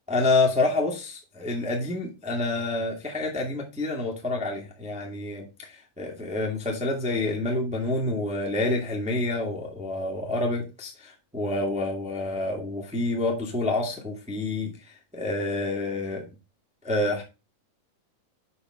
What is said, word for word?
أنا صراحة بُص، القديم أنا في حاجات قديمة كتير أنا باتفرّج عليها، يعني آآ ف مسلسلات زي المال والبنون وليالي الحلمية و و وأرابيكس و و و وفي برضه سوق العصر وفي آآ آآ